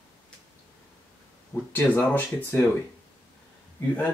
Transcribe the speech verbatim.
و تي زيرو اش كتساوي يو ان